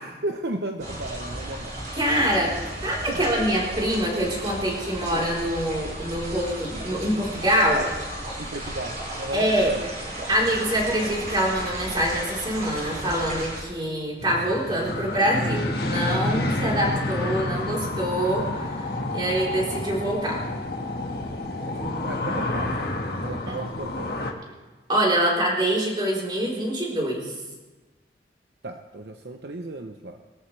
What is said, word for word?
Manda bala. Cara, sabe aquela minha prima que eu te contei que mora no, no, Porto, no em Portugal? Em Portugal. É. Amigo, você acredita que ela mandou mensagem essa semana falando que tá voltando pro Brasil. Não se adaptou, não gostou, e aí decidiu voltar. Olha, ela tá desde dois mil e vinte e dois. Tá, então já são três anos lá.